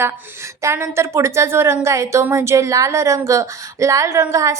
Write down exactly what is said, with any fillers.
त्यानंतर पुढचा जो रंग आहे तो म्हणजे लाल रंग. लाल रंग हा